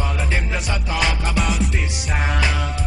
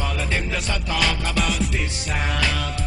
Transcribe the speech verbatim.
All of them just a talk about this sound.